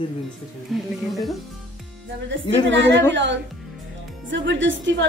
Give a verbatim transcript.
जबरदस्ती बना रहा व्लॉग, जबरदस्ती।